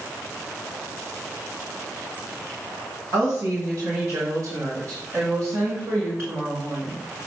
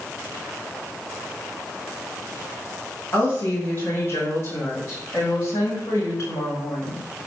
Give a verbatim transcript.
I'll see the Attorney General tonight and will send for you tomorrow morning.